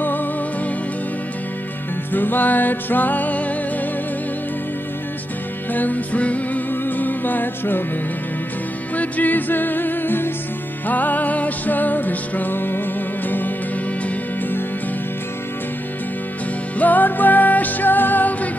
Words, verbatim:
And through my trials and through my troubles, with Jesus I shall be strong. Lord, where shall we